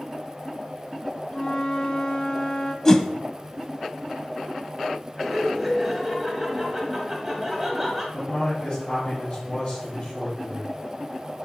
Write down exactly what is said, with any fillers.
The harmonic happiness was to be short-lived.